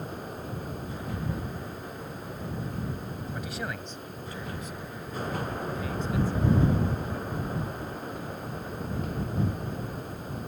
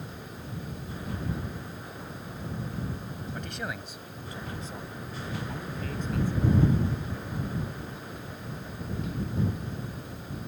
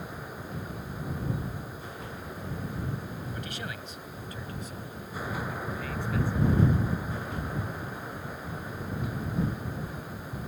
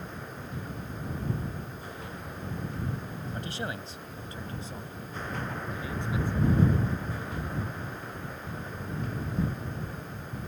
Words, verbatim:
Twenty shillings. Return to the cell phone. Pay expensive.